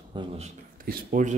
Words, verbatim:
Возможно. Используй